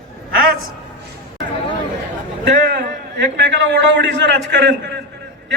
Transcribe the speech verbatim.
आज ते एकमेकाला ओढाओढीचं राजकारण